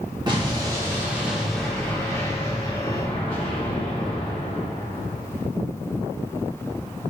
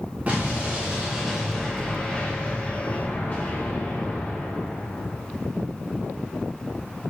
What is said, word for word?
(no speech)